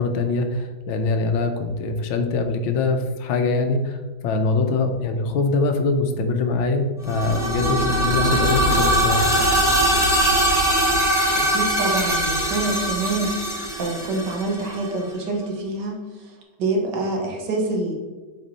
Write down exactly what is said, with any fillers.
مرّة تانية، لإن يعني أنا كنت فشلت قبل كده في حاجة يعني، فالموضوع ده يعني الخوف ده بقى فضل مستمر معايا، فبجد مش متخيّل آخُد أي قرار بصراحة. أكيد طبعًا وكونك كمان آآ كنت عملت حاجة وفشلت فيها، بيبقى إحساس ال